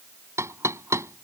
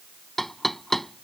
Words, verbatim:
(no speech)